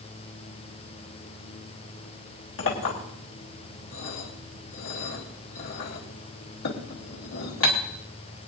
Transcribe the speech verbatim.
(no speech)